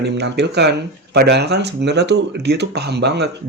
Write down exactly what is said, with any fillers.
menampilkan. Padahal kan sebenarnya tuh dia tuh paham banget